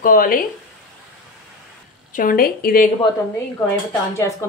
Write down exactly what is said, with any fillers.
కోవాలి చూడండి ఇది వేగిపోతుంది ఇంకో వైపు టర్న్ చేసుకుందాం